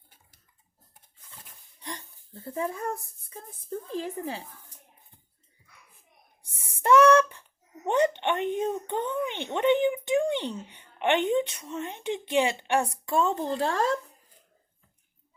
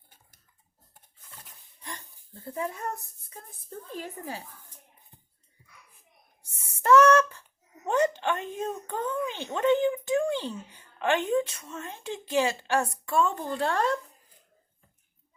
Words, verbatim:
Look at that house. It's kind of spooky, isn't it? Stop! What are you going? What are you doing? Are you trying to get us gobbled up?